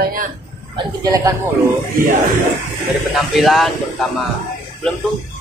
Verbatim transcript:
Katanya kan kejelekan mulu. Iya. Dari penampilan terutama belum tuh